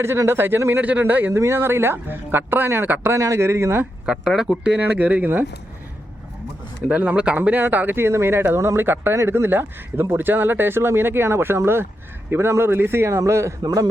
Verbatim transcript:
അടിച്ചിട്ടുണ്ട്, സൈച്ചേട്ടൻ മീൻ അടിച്ചിട്ടുണ്ട്. എന്ത് മീനാണെന്ന് അറിയില്ല. കട്ടറാനെയാണ് കട്ടറാനെയാണ് കയറിയിരിക്കുന്നത്. കട്ടറയുടെ കുട്ടി തന്നെയാണ് കയറിയിരിക്കുന്നത്. എന്തായാലും നമ്മൾ കണമ്പിനെയാണ് ടാർഗറ്റ് ചെയ്യുന്നത് മെയിനായിട്ട്. അതുകൊണ്ട് നമ്മൾ ഈ കട്ടറാനെ എടുക്കുന്നില്ല. ഇതും പൊടിച്ചാൽ നല്ല ടേസ്റ്റുള്ള മീനൊക്കെയാണ്. പക്ഷേ നമ്മൾ ഇവരെ നമ്മൾ റിലീസ് ചെയ്യണം. നമ്മൾ നമ്മുടെ